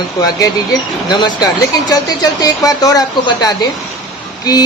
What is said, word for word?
को आज्ञा दीजिए, नमस्कार। लेकिन चलते चलते एक बात और आपको बता दें कि